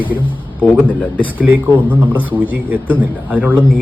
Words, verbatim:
ഒരിക്കലും പോകുന്നില്ല, ഡിസ്കിലേക്കോ ഒന്നും നമ്മുടെ സൂചി എത്തുന്നില്ല. അതിനുള്ള